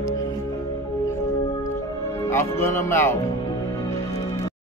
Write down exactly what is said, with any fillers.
Alpha gun, I'm out.